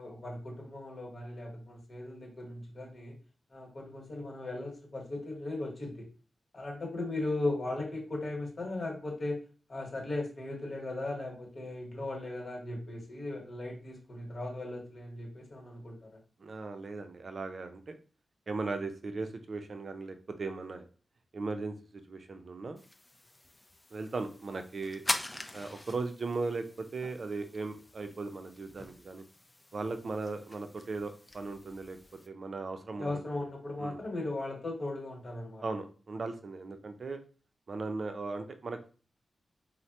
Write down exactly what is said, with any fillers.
మన కుటుంబంలో గానీ, లేపోతే మన స్నేహితుల దగ్గర నుంచి గానీ ఆహ్, కొన్ని కొన్ని సార్లు మనం వెళ్ళాల్సిన పరిస్థితి అనేది వచ్చిద్ది. అలాంటప్పుడు మీరు వాళ్ళకి ఎక్కువ టైం ఇస్తారా? లేకపోతే ఆ! సర్లే స్నేహితులే గదా! లేపోతే ఇంట్లో వాళ్ళే గదా! అని జెప్పేసి లైట్ తీసుకొని తర్వాత వెళ్ళొచ్చులే అని జెప్పేసి ఏమన్నా అనుకుంటారా? ఆ! లేదండి. అలాగా అంటే ఏమన్నా అది సీరియస్ సిట్యుయేషన్ గాని, లేకపోతే ఏమన్నా ఎమర్జెన్సీ సిట్యుయేషన్స్ ఉన్నా వెళ్తాను. మనకి ఆహ్, ఒక్కరోజు జిమ్ లేకపోతే అది ఏం అయిపోదు మన జీవితానికి గానీ, వాళ్ళకి మన మనతోటి ఏదో పనుంటుంది. లేకపోతే మన అవసరం ఉన్నప్పుడు అత్యవసరం ఉన్నప్పుడు హ్మ్. మాత్రం మీరు వాళ్ళతో తోడుగా ఉంటారనమాట. అవును. ఉండాల్సిందే. ఎందుకంటే మనల్ని ఆహ్, అంటే మనకి